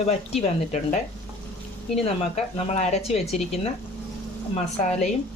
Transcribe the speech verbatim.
വറ്റി വന്നിട്ടുണ്ട്. ഇനി നമുക്ക് നമ്മൾ അരച്ച് വെച്ചിരിക്കുന്ന മസാലയും